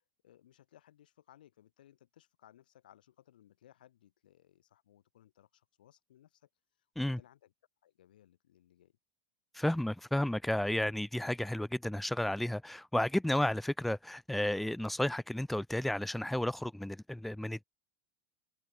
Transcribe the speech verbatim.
آآ مش هتلاقي حد يشفق عليك، فبالتالي أنت بتشفق على نفسك علشان خاطر لمّا تلاقي حد يتلا يصاحبه وتكون أنت ر شخص واثق من نفسك، إمم. وبالتالي عندك دفعة إيجابية لل للي جاي. فاهمك، فاهمك، ع يعني دي حاجة حلوة جدًا هاشتغل عليها، وعاجبني أوي على فكرة آآ نصايحك اللي أنت قُلتها لي علشان أحاول أخرج من ال ال من